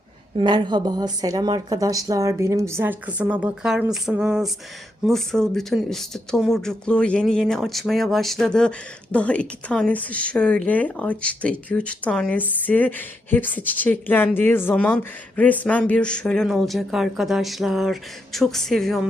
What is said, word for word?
Merhaba, selam arkadaşlar. Benim güzel kızıma bakar mısınız? Nasıl bütün üstü tomurcuklu, yeni yeni açmaya başladı. Daha iki tanesi şöyle açtı, iki üç tanesi. Hepsi çiçeklendiği zaman resmen bir şölen olacak arkadaşlar. Çok seviyorum